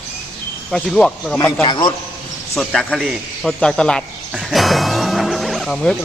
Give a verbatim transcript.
ปลาชิลวกแล้วก็มันจากรถสดจากทะเลสดจากตลาด